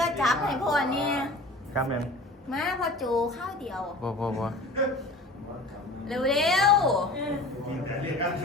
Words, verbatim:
ก็จับให้พ่อเนี่ยครับแม่มาพอจูข้าวเดียวบ่บ่บ่เร็วๆ